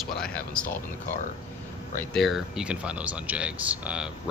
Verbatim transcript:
what I have installed in the car right there. You can find those on Jags. Uh,